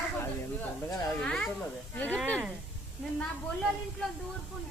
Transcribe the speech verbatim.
నిన్న బొల్లలు ఇంట్లో దూరుకుని